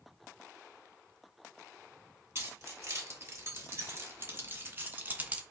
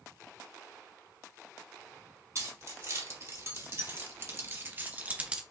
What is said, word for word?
(no speech)